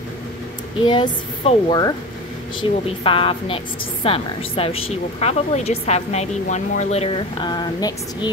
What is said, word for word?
is four. She will be five next summer, so she will probably just have maybe one more litter um, next year.